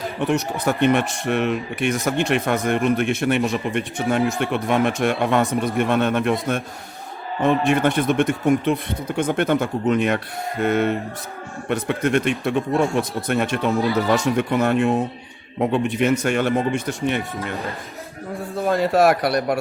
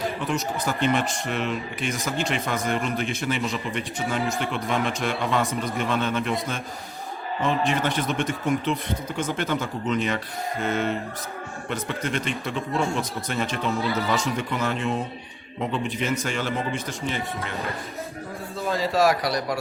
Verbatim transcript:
No to już ostatni mecz jakiejś zasadniczej fazy rundy jesiennej, można powiedzieć. Przed nami już tylko dwa mecze awansem rozgrywane na wiosnę. No, dziewiętnaście zdobytych punktów, to tylko zapytam tak ogólnie, jak z perspektywy tej, tego pół roku oceniacie tą rundę w waszym wykonaniu? Mogło być więcej, ale mogło być też mniej w sumie, tak? No zdecydowanie tak, ale bardzo